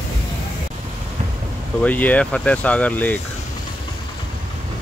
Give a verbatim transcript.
तो भाई ये है फतेह सागर लेक।